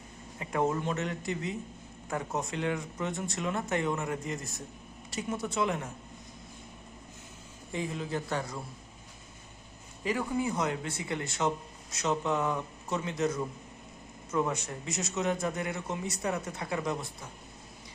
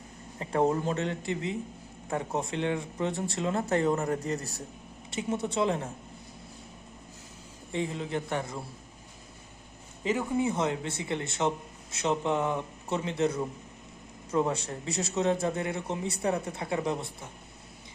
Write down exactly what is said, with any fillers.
একটা ওল্ড মডেলের টিভি, তার কফিলের প্রয়োজন ছিল না, তাই ওনারা দিয়ে দিছে। ঠিক মতো চলে না। এই হলো গিয়ে তার রুম। এরকমই হয় বেসিক্যালি সব সব কর্মীদের রুম প্রবাসে, বিশেষ করে যাদের এরকম ইস্তারাতে থাকার ব্যবস্থা।